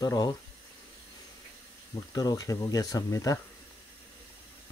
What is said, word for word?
먹도록 먹도록 해보겠습니다.